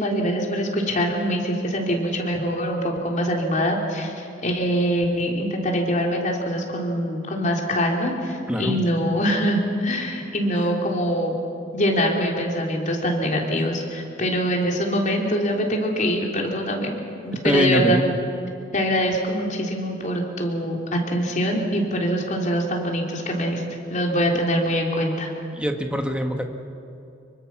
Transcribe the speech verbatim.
Muchas gracias por escucharme, me hiciste sentir mucho mejor, un poco más animada. Eh, intentaré llevarme las cosas con, con más calma y Claro. no, y no como llenarme de pensamientos tan negativos. Pero en estos momentos ya me tengo que ir, perdóname. Está Pero de bien, verdad, Catherine. te agradezco muchísimo por tu atención y por esos consejos tan bonitos que me diste. Los voy a tener muy en cuenta. Y a ti por tu tiempo, Catherine.